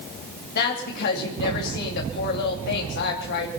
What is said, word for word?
That's because you've never seen the poor little things I've tried